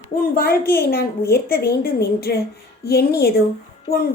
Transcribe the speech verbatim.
உன் வாழ்க்கையை நான் உயர்த்த வேண்டும் என்று எண்ணியதோ உன்